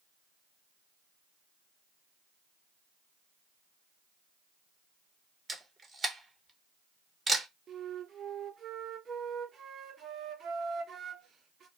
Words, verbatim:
(no speech)